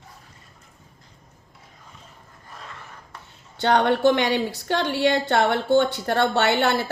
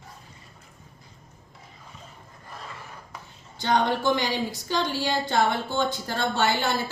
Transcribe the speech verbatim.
चावल को मैंने मिक्स कर लिया है। चावल को अच्छी तरह बॉयल आने